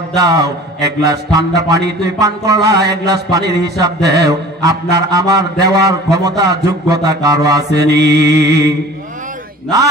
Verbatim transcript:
দাও এক গ্লাস ঠান্ডা পানি তুই পান করলা এক গ্লাস পানির হিসাব দাও আপনার আমার দেওয়ার ক্ষমতা যোগ্যতা কারো আসেনি না